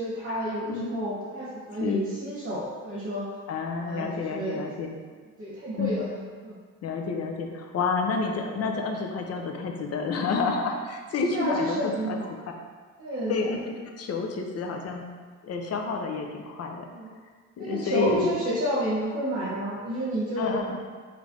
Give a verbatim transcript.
是他有的时候不太符合是。你新手，或者说，啊，呃，了解了解就觉得了解。对，太贵了，嗯。了解了解。哇，那你这那这二十块交得太值得了。自己去买的不止二十块。对对对，而且对。那个球其实好像，呃，消耗得也挺快的。嗯，那个呃，所球是以学校里面会买吗？就是你就嗯嗯。